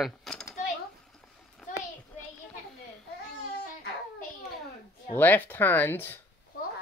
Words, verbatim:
So wait, so wait, where you can move. And you can, you left hand.